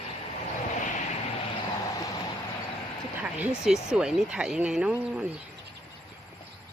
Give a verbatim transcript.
จะถ่ายให้สวยๆนี่ถ่ายยังไงเนาะนี่